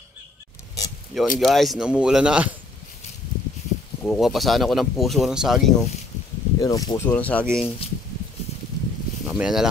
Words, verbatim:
Yun guys, numuulan na. Kukuha pa sana ako ng puso ng saging oh. Yun oh, puso ng saging. Mamaya na lang.